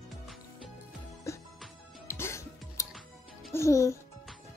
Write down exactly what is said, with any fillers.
Mm-hmm.